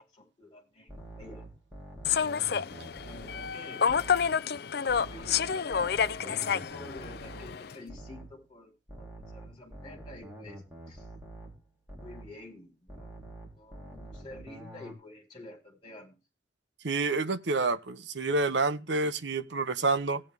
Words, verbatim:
いらっしゃいませ。お求めの切符の種類をお選びください。Felicito por pensar de esa manera y pues muy bien, no, no se rinda y pues échale bastante ganas. Sí, es la tirada, pues seguir adelante, seguir progresando.